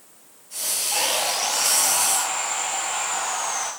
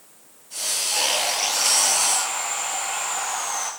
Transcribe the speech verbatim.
(no speech)